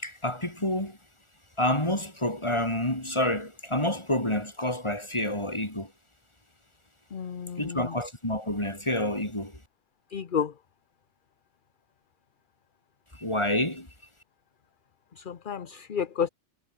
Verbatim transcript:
Are people are most pro- um sorry are most problems caused by fear or ego? Which one Mm, causes more problem, fear or ego? ego. Why? Sometimes fear causes